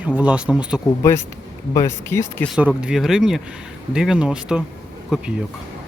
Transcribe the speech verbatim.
в власному стоку без, без кістки сорок дві гривні дев'яносто копійок.